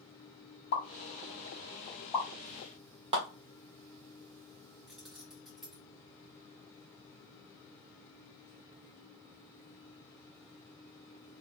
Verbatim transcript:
(no speech)